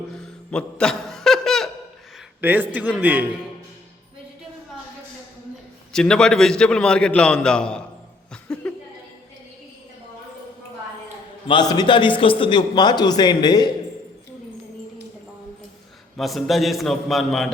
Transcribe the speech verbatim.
మొత్తం టేస్టీగా ఉంది. చిన్నపాటి వెజిటేబుల్ మార్కెట్లా ఉందా? మా సునీత తీసుకొస్తుంది ఉప్మా, చూసేయండి. మా సునీత చేసిన ఉప్మా అన్నమాట.